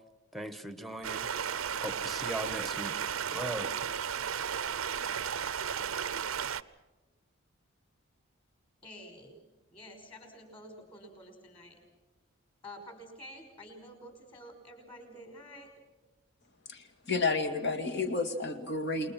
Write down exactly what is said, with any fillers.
Thanks for joining. Hope to see y'all next week. Love. Hey, yes, shout out to the fellas for pulling up on us tonight. Uh, Prophetess K, are you available to tell everybody good night? Good night, everybody. It was a great